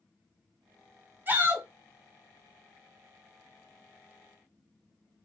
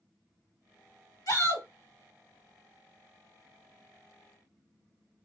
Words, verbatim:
Go!